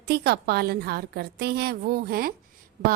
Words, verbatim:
का पालनहार करते हैं वो हैं